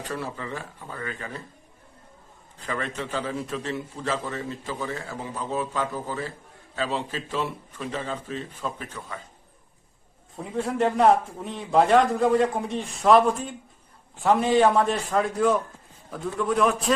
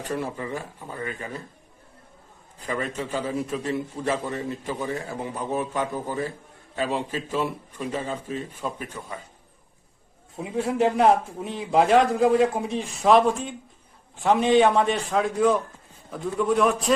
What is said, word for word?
আছেন আপনারা আমাদের এখানে সবাই তো তারা নিত্যদিন পূজা করে, নৃত্য করে এবং ভাগবত পাঠও করে এবং কীর্তন, সন্ধ্যাগারতি সবকিছু হয়। ফণীভূষণ দেবনাথ উনি বাজার দুর্গাপূজা কমিটির সভাপতি। সামনে আমাদের শারদীয় দুর্গাপূজা হচ্ছে।